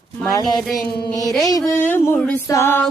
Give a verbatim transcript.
மனதின் நிறைவு முழுசா